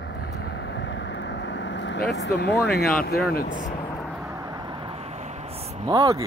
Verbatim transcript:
That's the morning out there, and it's smoggy.